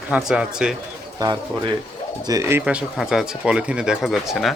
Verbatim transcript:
খাঁচা আছে, তারপরে যে এই পাশেও খাঁচা আছে, পলিথিনে দেখা যাচ্ছে না।